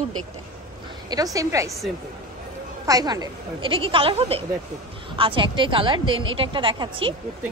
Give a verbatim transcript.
দেখতে এটাও same price same five hundred. এটা কি কালার হবে? আচ্ছা একটাই কালার। দেন এটা একটা দেখাচ্ছি